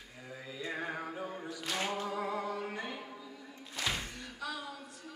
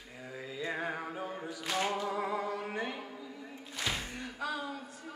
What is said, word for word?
Here I am, this morning.